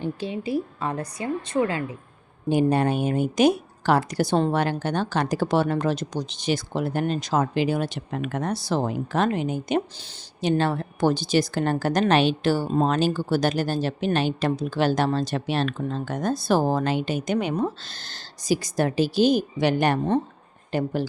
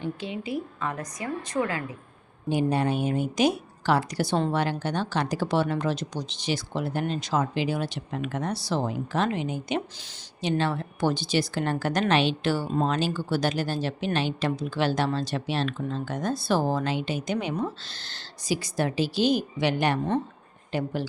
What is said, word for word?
ఇంకేంటి ఆలస్యం, చూడండి. నిన్ననైతే కార్తీక సోమవారం కదా, కార్తీక పౌర్ణమి రోజు పూజ చేసుకోలేదని నేను షార్ట్ వీడియోలో చెప్పాను కదా. సో ఇంకా నేనైతే నిన్న పూజ చేసుకున్నాం కదా, నైట్ మార్నింగ్ కుదరలేదని చెప్పి నైట్ టెంపుల్కి వెళ్దామని చెప్పి అనుకున్నాం కదా. సో నైట్ అయితే మేము సిక్స్ థర్టీకి వెళ్ళాము టెంపుల్కి.